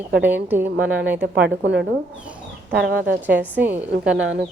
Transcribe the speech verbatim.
ఇక్కడ ఏంటి మా నాన్న అయితే పడుకున్నాడు. తర్వాత వచ్చేసి ఇంకా నాన్న